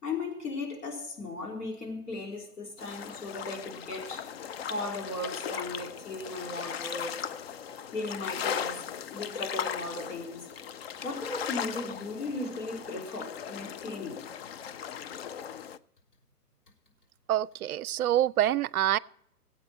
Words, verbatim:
I might create a small weekend playlist this time so that I could get all the works done, like cleaning my wardrobe, cleaning my desk, decluttering all the things. What kind of music do you usually prefer when cleaning? Okay, so when I